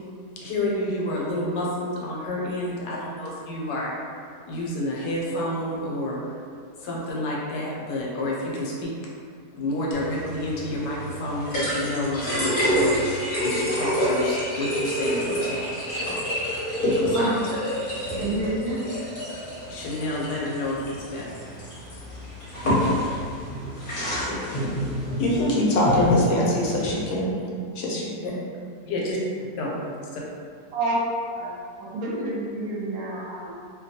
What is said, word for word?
hearing you, you were a little muffled on her end. I don't know if you are using a headphone or something like that, but or if you can speak more directly into your microphone, because you know what you say in the chat. Chanel, let me know if it's better. You can keep talking, Miss Nancy, so she can just hear it. Yeah, just no. So.